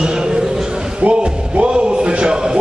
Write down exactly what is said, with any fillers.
Голову, голову сначала.